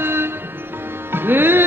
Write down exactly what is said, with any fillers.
(no speech)